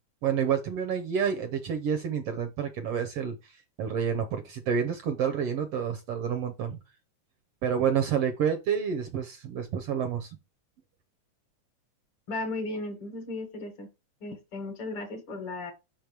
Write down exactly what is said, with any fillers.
Bueno, igual te envío una guía, y de hecho hay guías en internet para que no veas el, el relleno, porque si te vienes con todo el relleno te vas a tardar un montón. Pero bueno, sale, cuídate y después, después hablamos. Va muy bien, entonces voy a hacer eso. Este, muchas gracias por la